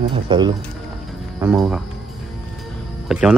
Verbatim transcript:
thật sự luôn. Em mua rồi. Và cho nó